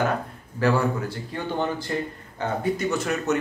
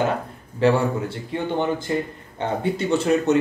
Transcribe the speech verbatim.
তারা ব্যবহার করেছে। কেউ তোমার হচ্ছে ভিত্তি বছরের